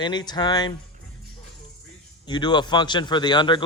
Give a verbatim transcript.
Anytime you do a function for the underglow,